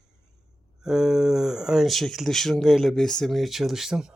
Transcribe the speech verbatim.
Ee, aynı şekilde şırıngayla beslemeye çalıştım.